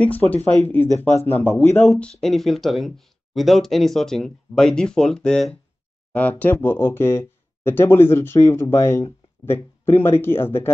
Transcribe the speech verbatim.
six forty-five is the first number without any filtering, without any sorting. By default, the uh, table, okay, the table is retrieved by the primary key as the